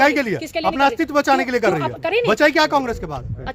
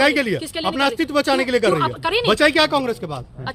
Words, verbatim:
के लिए, अपना अस्तित्व बचाने के लिए कर रही है। बचाई क्या कांग्रेस के बाद?